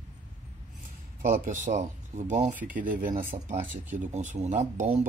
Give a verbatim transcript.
Fala pessoal, tudo bom? Fiquei devendo essa parte aqui do consumo na bomba.